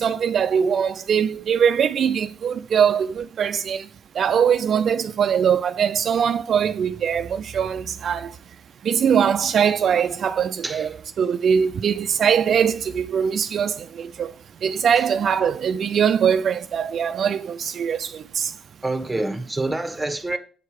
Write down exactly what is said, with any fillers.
something that they want. They they were maybe the good girl, the good person that always wanted to fall in love, and then someone toyed with their emotions and beating once, shy twice happened to them. So they, they decided to be promiscuous in nature. They decided to have a, a billion boyfriends that they are not even serious with. Okay, so that's experience.